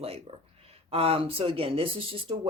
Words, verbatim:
flavor. Um, so again, this is just a